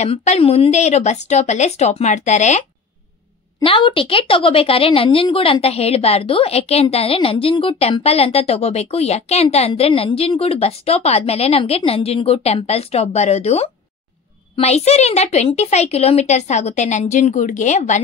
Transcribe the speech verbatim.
Temple ಮುಂದೆ ಇರೋ bus stop ಅಲ್ಲೇ ಸ್ಟಾಪ್ ಮಾಡ್ತಾರೆ. ನಾವು ಟಿಕೆಟ್ ತಗೋಬೇಕಾದ್ರೆ ನಂಜನಗೂಡ್ ಅಂತ ಹೇಳಬಾರ್ದು. ಯಾಕೆ ಅಂತ ಅಂದ್ರೆ ನಂಜನಗೂಡ್ ಟೆಂಪಲ್ ಅಂತ ತಗೋಬೇಕು. ಯಾಕೆ ಅಂತ ಅಂದ್ರೆ ನಂಜನಗೂಡ್ ಬಸ್ ಸ್ಟಾಪ್ ಆದ್ಮೇಲೆ ನಮ್ಗೆ ನಂಜನಗೂಡ್ ಟೆಂಪಲ್ ಸ್ಟಾಪ್ ಬರೋದು. ಮೈಸೂರಿಂದ ಟ್ವೆಂಟಿ ಫೈವ್ ಕಿಲೋಮೀಟರ್ಸ್ ಆಗುತ್ತೆ ನಂಜನಗೂಡ್ಗೆ. ಒನ್